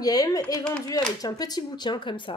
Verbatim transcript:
est vendu avec un petit bouquin comme ça.